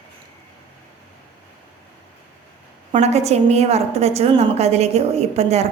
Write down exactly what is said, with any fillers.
ഉണക്ക ചെമ്മീൻ വറുത്ത് വെച്ചതും നമുക്കതിലേക്ക് ഇപ്പം ചേർക്കാം.